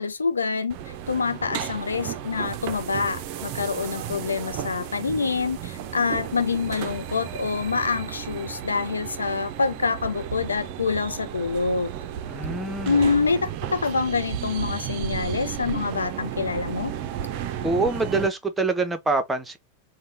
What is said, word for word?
kalusugan, tumataas ang risk na tumaba, magkaroon ng problema sa paningin, at maging malungkot o ma-anxious dahil sa pagkakabukod at kulang sa tulog. Hmm. May nakita ka bang ganitong mga senyales sa mga batang kilala mo? Oo, madalas ko talaga napapansin.